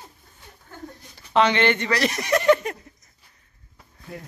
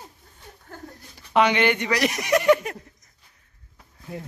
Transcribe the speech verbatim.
अंग्रेजी भाई